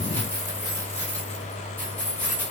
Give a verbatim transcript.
(no speech)